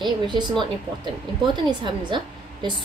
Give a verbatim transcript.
okay, which is not important. Important is hamzah.